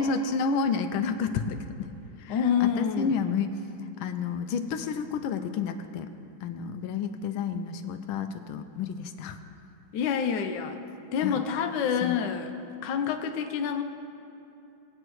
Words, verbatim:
そっちの方にはいかなかったんだけどね。私にはむあのじっとすることができなくて、あのグラフィックデザインの仕事はちょっと無理でした。いやいやいや、でも多分感覚的な